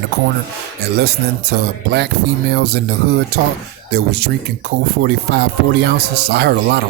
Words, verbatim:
the corner and listening to black females in the hood talk that was drinking Colt forty-five forty ounces. I heard a lot of